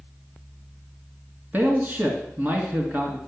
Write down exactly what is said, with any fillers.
Bale's ship might have gotten